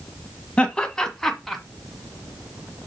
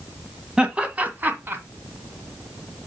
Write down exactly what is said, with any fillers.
(no speech)